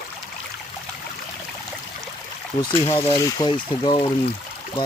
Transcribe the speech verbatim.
We'll see how that equates to gold and